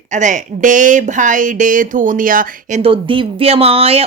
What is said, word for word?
അതെ, day by day തോന്നിയ എന്തോ ദിവ്യമായ